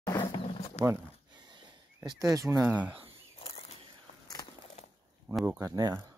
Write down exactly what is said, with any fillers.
Bueno, esta es una una Bucarnea